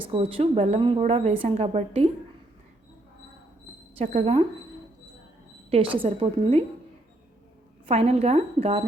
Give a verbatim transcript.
వేసుకోవచ్చు. బెల్లం కూడా వేసాం కాబట్టి చక్కగా టేస్ట్ సరిపోతుంది. ఫైనల్గా గార్నిష్